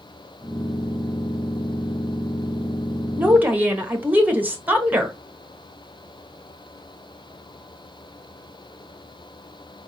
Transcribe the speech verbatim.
No, Diana, I believe it is thunder.